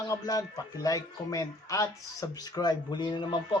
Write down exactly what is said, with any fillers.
mga vlog, paki-like, comment at subscribe. Huli na naman po